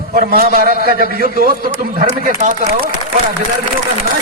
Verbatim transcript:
और महाभारत का जब युद्ध हो तो तुम धर्म के साथ रहो और अधर्मियों का नाश